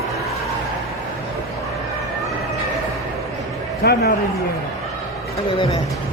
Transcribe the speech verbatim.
看哪里去？看到没有？